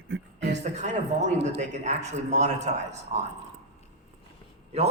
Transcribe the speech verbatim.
And it's the kind of volume that they can actually monetize on.